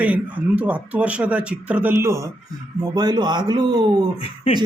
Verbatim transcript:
ಒಂದು ಹತ್ತು ವರ್ಷದ ಚಿತ್ರದಲ್ಲೂ ಮೊಬೈಲು ಆಗಲೂ